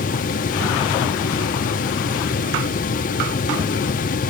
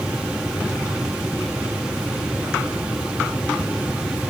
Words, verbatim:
(no speech)